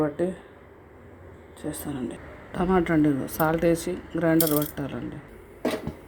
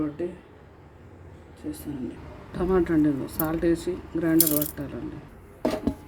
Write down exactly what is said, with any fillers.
బట్టి చేస్తానండి. టమాటా అండి సాల్ట్ వేసి గ్రైండర్ పట్టాలండి.